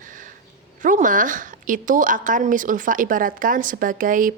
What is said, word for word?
Rumah itu akan Miss Ulfa ibaratkan sebagai